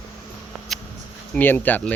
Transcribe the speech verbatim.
เนียนจัดเลย